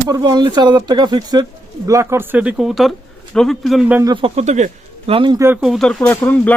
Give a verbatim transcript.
পড়বে অনলি চার হাজার টাকা ফিক্সড। ব্ল্যাক হর্স সেটি কবুতর রফিক পিজন ব্র্যান্ডের পক্ষ থেকে রানিং পেয়ার কবুতর ক্রয় করুন।